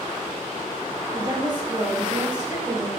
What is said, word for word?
That was quite yesterday.